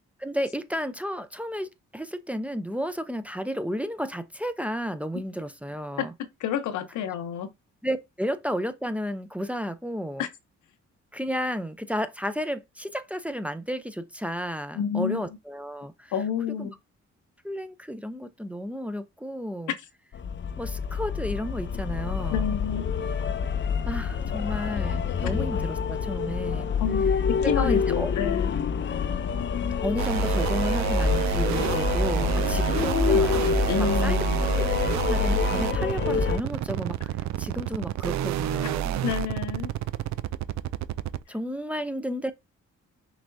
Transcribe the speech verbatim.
근데 일단 처 처음에 했을 때는 누워서 그냥 다리를 올리는 거 자체가 너무 힘들었어요. 그럴 것 같아요. 네. 내렸다 올렸다는 고사하고 그냥 그 자 자세를 시작 자세를 만들기조차 음. 어려웠어요. 그리고 막 어. 플랭크 이런 것도 너무 어렵고 뭐 스쿼드 이런 거 있잖아요. 네. 아 정말 너무 힘들었어요 처음에. 어 그래서 이제 어 듣기만 해도 예. 어느 정도 적응을 하고 난 뒤에도 아 지금도 힘들어요. 막 사이드 음. 플랭크 못하면 밤에 다리 아파서 잠을 못 자고 막 지금도 막 그렇거든요. 네. 정말 힘든데